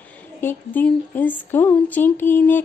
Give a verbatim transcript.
एक दिन इसको चींटी ने